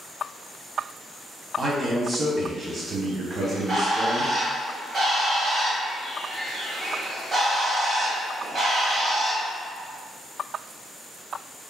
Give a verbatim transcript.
I am so anxious to meet your cousin this spring.